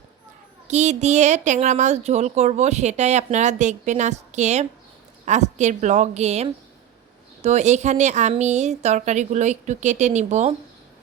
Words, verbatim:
কি দিয়ে ট্যাংরা মাছ ঝোল করব সেটাই আপনারা দেখবেন আজকে আজকের ব্লগে। তো এখানে আমি তরকারিগুলো একটু কেটে নিব।